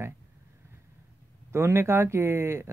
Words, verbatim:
तो उन्होंने कहा कि